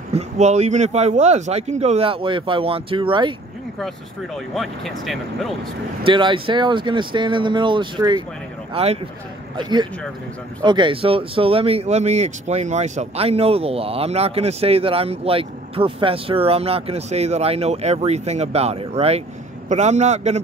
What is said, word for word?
Well, even if I was, I can go that way if I want to, right? You can cross the street all you want. You can't stand in the middle of the street. Did I say I was going to stand in the middle of the street? Just explaining it all. I, Just making sure everything's understood. Okay, so so let me let me explain myself. I know the law. I'm not going to say that I'm like professor. I'm not going to say that I know everything about it, right? But I'm not going to